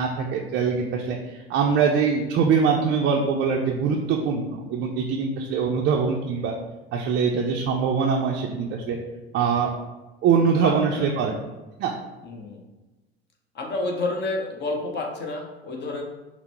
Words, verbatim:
না থাকে তাহলে কিন্তু আসলে আমরা যে ছবির মাধ্যমে গল্প বলার যে গুরুত্বপূর্ণ এবং এটি কিন্তু আসলে অনুধাবন কিংবা আসলে এটা যে সম্ভাবনাময় সেটা কিন্তু আসলে আ অনুধাবন আসলে করে না, ঠিক না? হুম। আমরা ওই ধরনের গল্প পাচ্ছি না। ওই ধরনের